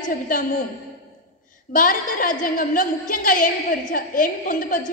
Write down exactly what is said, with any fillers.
చెబుతాము. భారత రాజ్యాంగంలో ముఖ్యంగా ఏమి పరిచ ఏమి పొందుపరచ